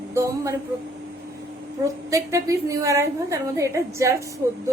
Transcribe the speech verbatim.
একদম মানে প্রত্যেকটা পিস নিউ অ্যারাইভাল, তার মধ্যে এটা জাস্ট চোদ্দ